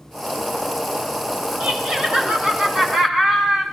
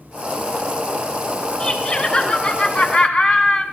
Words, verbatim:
(no speech)